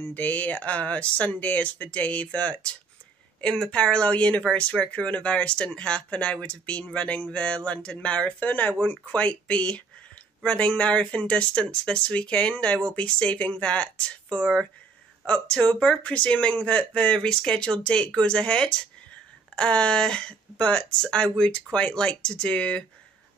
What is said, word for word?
Sunday. Uh, Sunday is the day that, in the parallel universe where coronavirus didn't happen, I would have been running the London Marathon. I won't quite be running marathon distance this weekend. I will be saving that for October, presuming that the rescheduled date goes ahead. Uh, but I would quite like to do